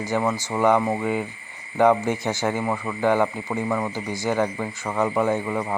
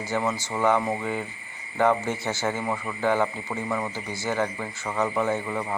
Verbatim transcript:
যেমন ছোলা, মুগের ডাবরি, খেসারি, মসুর ডাল আপনি পরিমাণ মতো ভিজিয়ে রাখবেন। সকালবেলা এগুলো